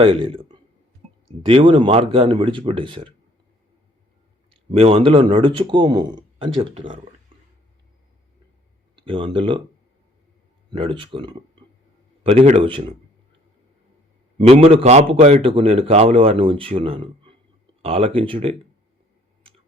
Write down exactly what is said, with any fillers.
ఇశ్రాయేలీలు దేవుని మార్గాన్ని విడిచిపెట్టేశారు. మేము అందులో నడుచుకోము అని చెప్తున్నారు వాళ్ళు. మేము అందులో నడుచుకోను. పదిహేడవ వచనం, మిమ్మల్ని కాపుకాయుటకు నేను కావలి వారిని ఉంచి ఉన్నాను, ఆలకించుడే.